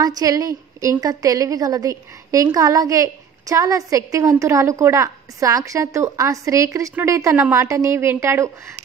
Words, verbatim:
ఆ చెల్లి ఇంకా తెలివిగలది, ఇంకా అలాగే చాలా శక్తివంతురాలు కూడా. సాక్షాత్తు ఆ శ్రీకృష్ణుడే తన మాటని వింటాడు.